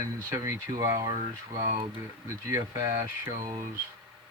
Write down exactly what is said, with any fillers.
in seventy-two hours, while the, the G F S shows